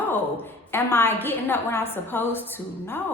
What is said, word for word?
No. Am I getting up when I'm supposed to? No.